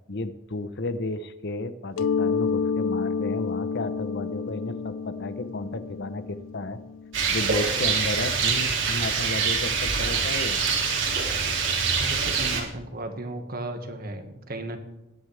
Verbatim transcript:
ये दूसरे देश के पाकिस्तान में घुस के मार रहे हैं, वहाँ के आतंकवादियों को इन्हें सब पता है कि कौन सा ठिकाना किसका है, जो देश के अंदर है। इन आतंकवादियों को सब पता है। इन आतंकवादियों का जो है कहीं ना